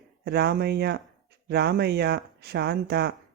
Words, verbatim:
Ramayya, Ramayya, Shanta,